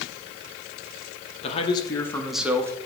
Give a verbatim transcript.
to hide his fear from himself,